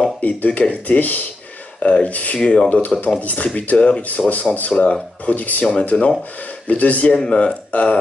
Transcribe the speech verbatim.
et de qualité. Euh, il fut en d'autres temps distributeur, il se ressent sur la production maintenant. Le deuxième a